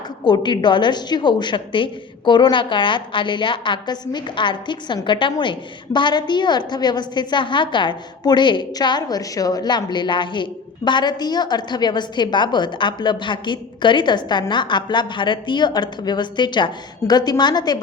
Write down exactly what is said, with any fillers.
कोटी डॉलर्सची होऊ शकते. कोरोना काळात आलेल्या आकस्मिक आर्थिक संकटामुळे भारतीय अर्थव्यवस्थेचा हा काळ पुढे चार वर्ष लांबलेला आहे. भारतीय अर्थव्यवस्थेबाबत आपलं भाकीत करीत असताना आपला भारतीय अर्थव्यवस्थेच्या गतिमानते